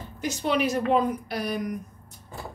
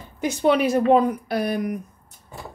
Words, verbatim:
This one is a one um,